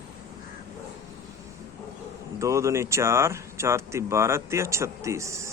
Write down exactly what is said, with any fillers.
दो दूनी चार, चार ती बारह ती छत्तीस।